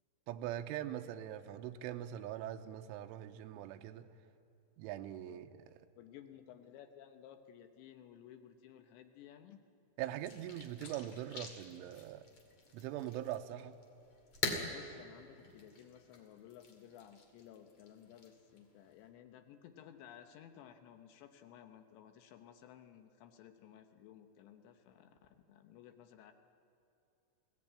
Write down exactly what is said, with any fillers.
طب كام مثلا، يعني في حدود كام مثلا لو انا عايز مثلا اروح الجيم ولا كده يعني؟ وتجيب مكملات يعني اللي هو الكرياتين والواي بروتين والحاجات دي يعني. هي الحاجات دي مش بتبقى مضرة في ال بتبقى مضرة على الصحة؟ بص انا عندك الكرياتين مثلا هو بيقول لك مضر على الكلى والكلام ده، بس انت يعني انت ممكن تاخد عشان انت احنا ما بنشربش ميه، ما انت لو هتشرب مثلا خمسة لتر ميه في اليوم والكلام ده، فمن وجهة نظري